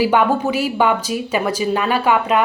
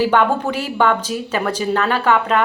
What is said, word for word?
બાબુપુરી બાપજી તેમજ નાના કાપરા